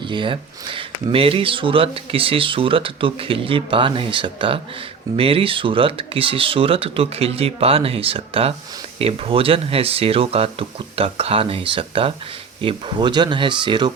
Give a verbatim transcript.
ये है, मेरी सूरत किसी सूरत तो खिलजी पा नहीं सकता, मेरी सूरत किसी सूरत तो खिलजी पा नहीं सकता, ये भोजन है शेरों का तो कुत्ता खा नहीं सकता, ये भोजन है शेरों